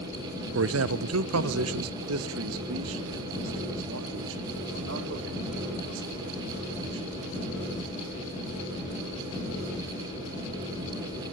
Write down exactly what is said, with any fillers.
For example, the two propositions that this tree is reached and this tree is not reached do not go any difference.